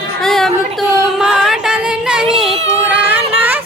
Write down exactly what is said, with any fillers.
अब तो मॉडल नहीं पुराना